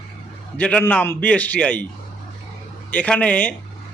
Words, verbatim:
যেটার নাম বিএসটিআই। এখানে